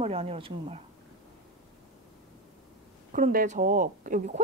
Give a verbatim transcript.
말이 아니라 정말. 그런데 저 여기 코